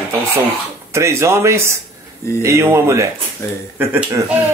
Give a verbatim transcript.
Então são três homens e, e uma mulher. É.